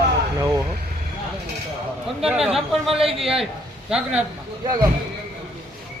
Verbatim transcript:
નવો પંદર ના છપ્પન માં લઈ ગઈ જગન્નાથમાં